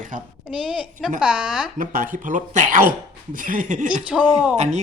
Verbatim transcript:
ครับอันนี้น้ำปลาน้ำปลาที่พรสแซวไม่ใช่จิโชอันนี้